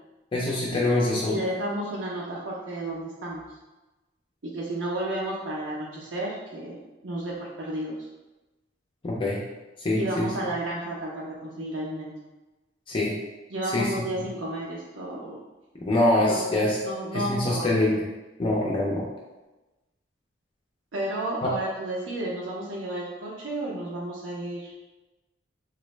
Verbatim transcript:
Eso sí tenemos Y le eso. dejamos una nota aparte de dónde estamos, y que si no volvemos para el anochecer, que nos dé por perdidos. Okey. Y Sí, sí, vamos a sí. la granja a tratar de conseguir alimento. Sí, sí, Llevamos dos sí. días sin comer, esto No, es ya no, es no, es no. insostenible. No, no, no. Pero Ah. ahora tú decides, ¿nos vamos a llevar el coche o nos vamos a ir?